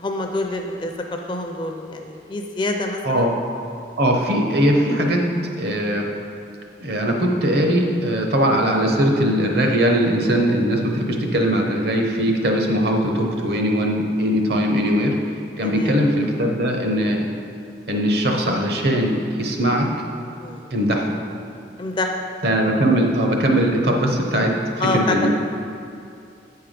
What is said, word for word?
هم دول اللي ذكرتهم دول، يعني في زيادة مثلًا؟ آه، آه في هي في حاجات آآ آآ أنا كنت قاري آآ طبعًا على على سيرة ال الرغي يعني الإنسان الناس ما بتحبش تتكلم عن الرغاي، في كتاب اسمه How to talk to anyone anytime anywhere كان تمام. بيتكلم في الكتاب ده إن إن الشخص علشان يسمعك إمم. امدحه. امدحه. فباكمّل آه باكمّل الإطار بس بتاعة آه فكرة ال